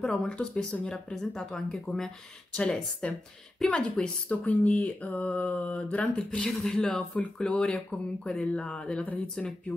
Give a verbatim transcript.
però molto spesso viene rappresentato anche come celeste. Prima di questo, quindi uh, durante il periodo del folklore o comunque della, della tradizione più